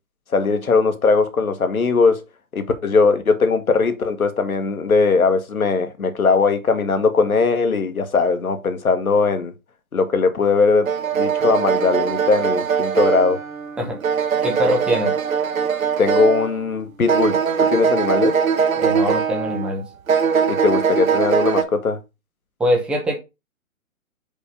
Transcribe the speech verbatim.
salir a echar unos tragos con los amigos. Y pues yo, yo tengo un perrito, entonces también de, a veces me, me clavo ahí caminando con él y ya sabes, ¿no? Pensando en lo que le pude haber dicho a Magdalenita en el quinto grado. ¿Qué perro tienes? Tengo un pitbull. ¿Tú tienes animales? Eh, no, no tengo animales. ¿Y te gustaría tener alguna mascota? Pues fíjate